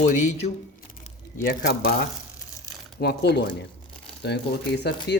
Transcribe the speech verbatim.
orídio e acabar com a colônia. Então eu coloquei safira.